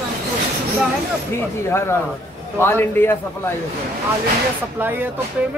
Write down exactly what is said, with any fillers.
सुविधा है ना? जी जी, हर ऑल इंडिया सप्लाई है। ऑल इंडिया सप्लाई है तो पेमेंट